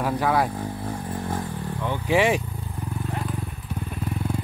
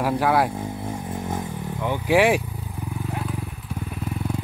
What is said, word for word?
Thành sao đây? Ok.